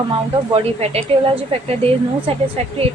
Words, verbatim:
amount of body fat. Etiology factor: there is no satisfactory